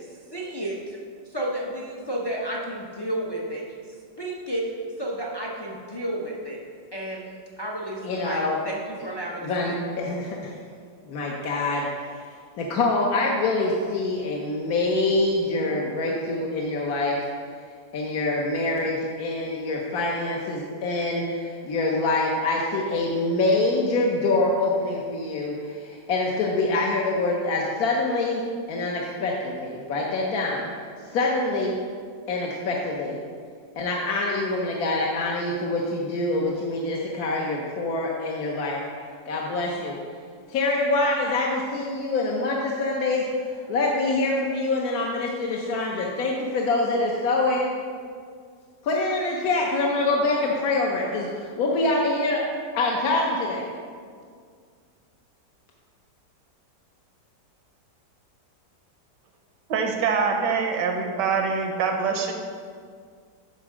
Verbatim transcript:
See it so that we, so that I can deal with it. Speak it so that I can deal with it. And I release the mic. Thank you for allowing me to speak. My God. Nicole, I really see a major breakthrough in your life, in your marriage, in your finances, in your life. I see a major door opening for you. And it's going to be, I hear the word uh, suddenly and unexpectedly. Write that down. Suddenly and unexpectedly. And I honor you, woman of God. I honor you for what you do and what you mean to Issachar, your pour in your life. God bless you. Terry Waters, I haven't seen you in a month of Sundays. Let me hear from you, and then I'll minister to Chandra. Thank you for those that are sowing. Put it in the chat, because I'm going to go back and pray over it, because we'll be out of here on time today. Praise God. Hey, everybody. God bless you.